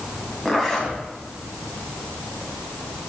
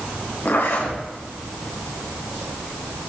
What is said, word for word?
(no speech)